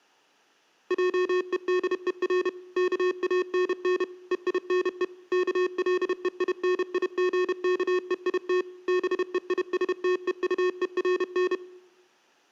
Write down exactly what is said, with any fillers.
(no speech)